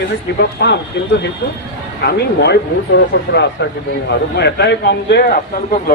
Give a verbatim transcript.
কিবা পাম, কিন্তু সেইটো আমি মই বহুত তৰফৰ পৰা আশা কিন্তু আৰু মই এটাই কম যে আপোনালোকক